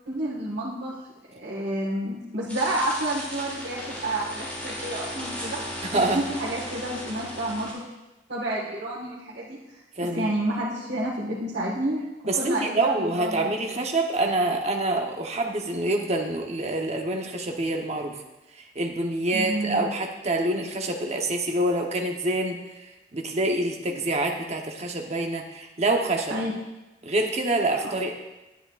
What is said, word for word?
من المطبخ آمم، بس ده عارفة الصور اللي هي بتبقى حاجات سرية أصلًا كده، في حاجات كده رسومات بتاع المطبخ الطابع الإيراني والحاجات دي، بس فاهماكِ. يعني ما حدش هنا في البيت مساعدني بس وكله أنتِ قاعد في لو الصالة يعني. هتعملي خشب أنا أنا أحبذ إنه يفضل ال الألوان الخشبية المعروفة، البنيات أو إمم. حتى لون الخشب الأساسي اللي هو لو كانت زان بتلاقي التجزيعات بتاعة الخشب باينة، لو خشب، أيوه. غير كده لأ آه. اختاري